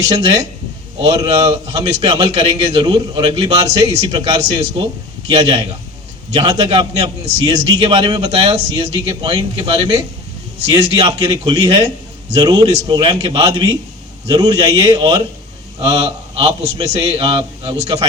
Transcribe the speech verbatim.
है और हम इस पे अमल करेंगे ज़रूर और अगली बार से इसी प्रकार से इसको किया जाएगा। जहाँ तक आपने अपने सीएसडी के बारे में बताया, सीएसडी के पॉइंट के बारे में, सीएसडी आपके लिए खुली है, ज़रूर इस प्रोग्राम के बाद भी ज़रूर जाइए और आप उसमें से उसका